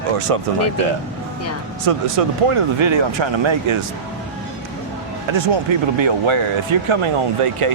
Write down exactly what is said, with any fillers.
or something Maybe. like that. Yeah. So, so the point of the video I'm trying to make is, I just want people to be aware. If you're coming on vacation